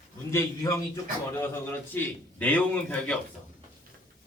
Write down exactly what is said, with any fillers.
문제 유형이 조금 어려워서 그렇지 내용은 별게 없어.